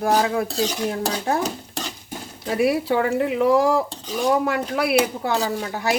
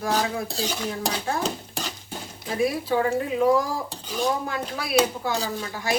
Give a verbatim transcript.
ద్వారగా వచ్చేసినాయి అనమాట. అది చూడండి లో లో మంటలో వేపుకోవాలన్నమాట. హై